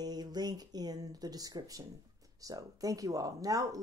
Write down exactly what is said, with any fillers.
a link in the description. So thank you all. Now